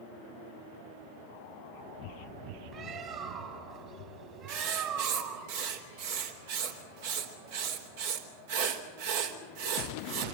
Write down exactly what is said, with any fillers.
(no speech)